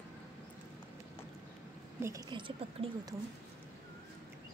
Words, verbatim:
देखे कैसे पकड़ी हो तुम।